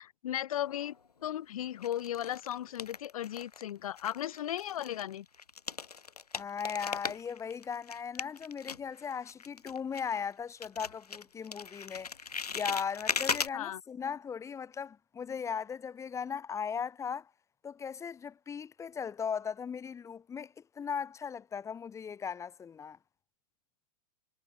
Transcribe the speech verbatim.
मैं तो अभी तुम ही हो ये वाला सॉन्ग सुन रही थी अरिजीत सिंह का। आपने सुने हैं ये वाले गाने? हाँ यार, ये वही गाना है ना जो मेरे ख्याल से आशिकी टू में आया था, श्रद्धा कपूर की मूवी में। यार मतलब ये गाना हाँ। सुना थोड़ी, मतलब मुझे याद है जब ये गाना आया था तो कैसे रिपीट पे चलता होता था मेरी लूप में, इतना अच्छा लगता था मुझे ये गाना सुनना।